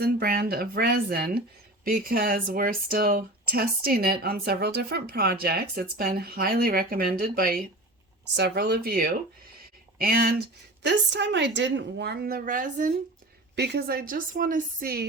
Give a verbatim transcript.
brand of resin because we're still testing it on several different projects. It's been highly recommended by several of you. And this time I didn't warm the resin because I just want to see